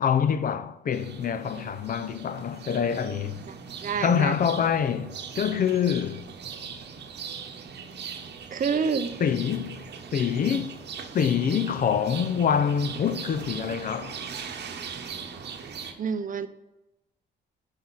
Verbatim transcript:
เอางี้ดีกว่าเป็นแนวคำถามบ้างดีกว่าเนาะจะได้อันนี้คำถามต่อไปก็คือคือสีสีสีของวันพุธคือสีอะไรครับหนึ่งวัน